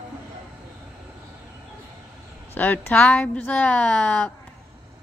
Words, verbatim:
So time's up.